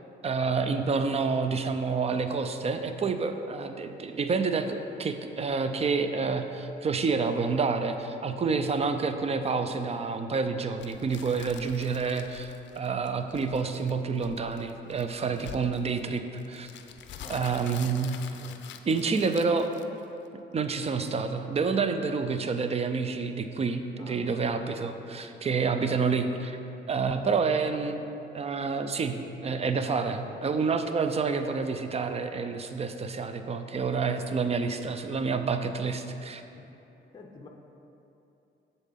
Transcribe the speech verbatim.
eh, intorno, diciamo, alle coste e poi eh, d- d- dipende da che, eh, che, eh, crociera vuoi andare. Alcune fanno anche alcune pause da un paio di giorni, quindi puoi raggiungere eh, alcuni posti un po' più lontani, eh, fare tipo un day trip. Ehm, in Cile però non ci sono stato. Devo andare in Perù che ho degli amici di qui, di dove abito, che abitano lì. Eh, però è, eh, sì, è, è da fare. Eh, Un'altra zona che vorrei visitare è il sud-est asiatico, che ora è sulla mia lista, sulla mia bucket list. Senti, ma